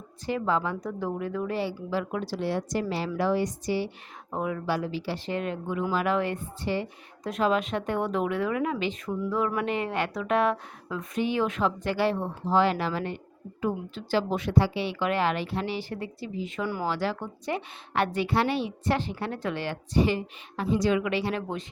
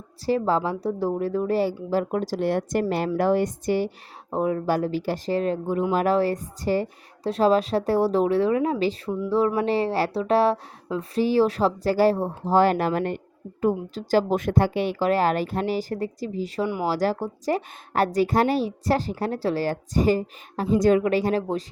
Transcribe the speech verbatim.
হচ্ছে বাবান তো দৌড়ে দৌড়ে একবার করে চলে যাচ্ছে, ম্যামরাও এসছে, ওর বাল্য বিকাশের গুরুমারাও এসছে। তো সবার সাথে ও দৌড়ে দৌড়ে না বেশ সুন্দর, মানে এতটা ফ্রি ও সব জায়গায় হয় না, মানে একটু চুপচাপ বসে থাকে এই করে। আর এখানে এসে দেখছি ভীষণ মজা করছে, আর যেখানে ইচ্ছা সেখানে চলে যাচ্ছে। আমি জোর করে এখানে বসি